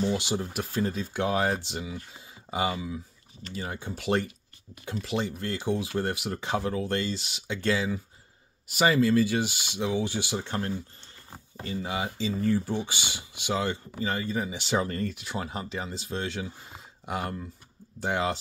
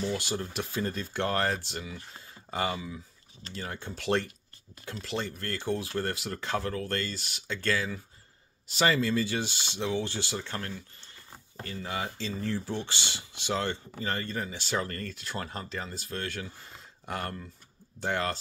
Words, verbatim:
more sort of definitive guides and, um, you know, complete complete vehicles where they've sort of covered all these. Again, same images, they've all just sort of come in in uh, in new books, so you know you don't necessarily need to try and hunt down this version. Um, they are